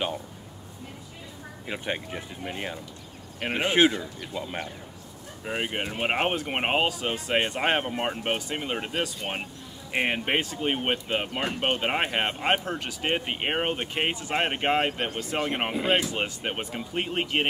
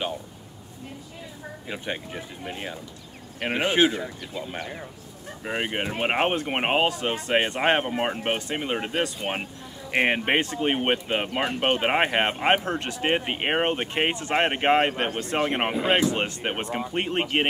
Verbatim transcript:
dollar. It'll take just as many animals. And the shooter is what matters. Very good. And what I was going to also say is I have a marten bow similar to this one. And basically with the marten bow that I have, I purchased it, the arrow, the cases. I had a guy that was selling it on Craigslist that was completely getting